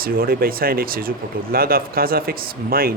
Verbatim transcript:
What by sin x is equal to log of cos of x minus